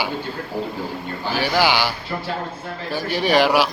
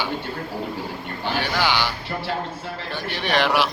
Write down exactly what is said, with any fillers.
Yine ha. Ben geri yere.